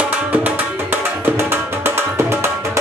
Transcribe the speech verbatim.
(no speech)